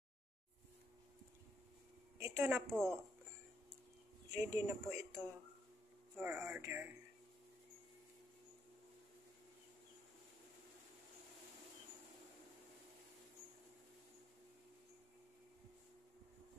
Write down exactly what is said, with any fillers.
Ito na po. Ready na po ito for order.